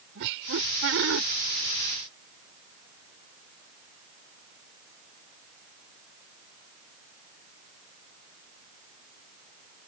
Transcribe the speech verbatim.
(no speech)